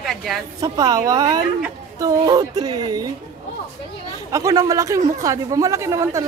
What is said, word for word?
Sa pa, one, two, three. Ako na malaking mukha, di ba? Malaki naman talaga.